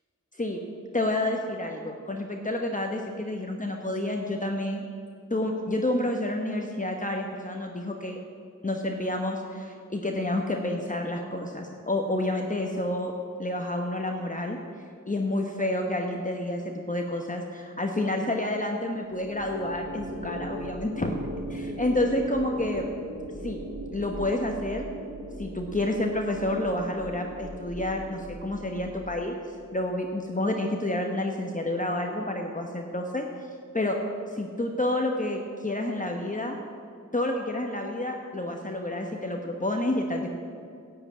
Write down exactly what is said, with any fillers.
Sí, te voy a decir algo. Con respecto a lo que acabas de decir, que te dijeron que no podías, yo también, tuve, yo tuve un profesor en la universidad que a varias personas nos dijo que nos servíamos y que teníamos que pensar las cosas. O, obviamente eso le baja a uno la moral y es muy feo que alguien te diga ese tipo de cosas. Al final salí adelante, me pude graduar en su cara, obviamente. Entonces, como que sí, lo puedes hacer. Si tú quieres ser profesor, lo vas a lograr estudiar, no sé cómo sería en tu país, pero supongo que tienes que estudiar alguna licenciatura o algo para que puedas ser profe, pero si tú todo lo que quieras en la vida, todo lo que quieras en la vida, lo vas a lograr si te lo propones y estás